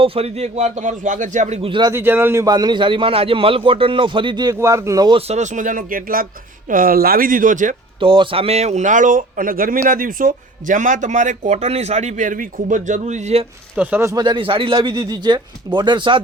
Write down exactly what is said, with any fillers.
ફરીથી એકવાર તમારું સ્વાગત છે આપણી ગુજરાતી ચેનલની બાંધણી સાડીમાં. આજે મલ કોટનનો ફરીથી એકવાર નવો સરસ મજાનો કેટલાક લાવી દીધો છે. તો સામે ઉનાળો અને ગરમીના દિવસો જેમાં તમારે કોટનની સાડી પહેરવી ખૂબ જ જરૂરી છે. તો સરસ મજાની સાડી લાવી દીધી છે બોર્ડર સાથે.